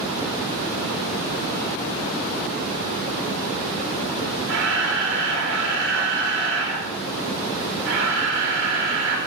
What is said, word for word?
(no speech)